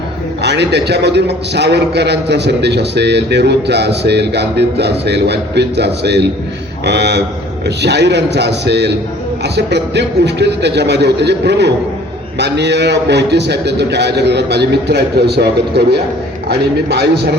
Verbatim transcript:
आणि त्याच्यामधून मग सावरकरांचा संदेश असेल, नेहरूंचा असेल, गांधींचा असेल, वाजपेयींचा असेल, शाहिरांचा असेल, असं प्रत्येक गोष्टीच त्याच्यामध्ये होते. जे प्रमुख माननीय मोहिते साहेब त्यांचं छायाचित्रात माझे मित्र आहेत, स्वागत करूया. आणि मी माई सर